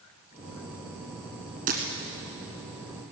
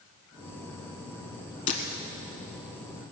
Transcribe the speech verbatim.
(no speech)